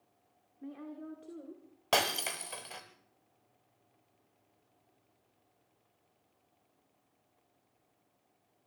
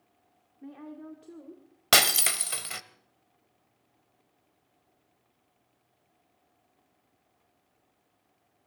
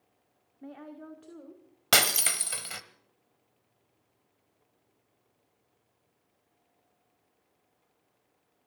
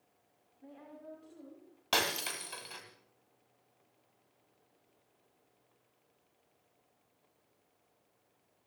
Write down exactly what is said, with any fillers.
May I go too?